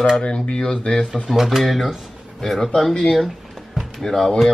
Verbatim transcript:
envíos de estos modelos, pero también, mira, voy a